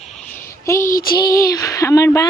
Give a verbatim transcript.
এই যে আমার বা